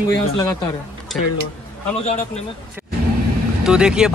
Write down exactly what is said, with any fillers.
यहाँ से लगातार है। खेल लो, हम लोग जा रहे अपने में। तो देखिए